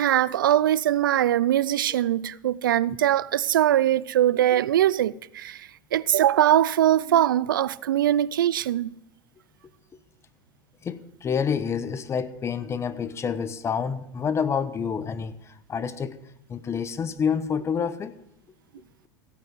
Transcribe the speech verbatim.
I have always admired musicians who can tell a story through their music. It's a powerful form of communication. It really is. It's like painting a picture with sound. What about you? Any artistic inclinations beyond photography?